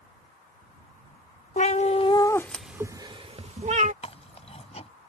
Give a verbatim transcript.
(no speech)